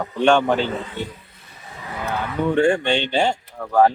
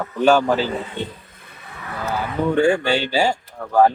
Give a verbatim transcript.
ஃபுல்லாக மடிங்க. அன்னூர் மெயினு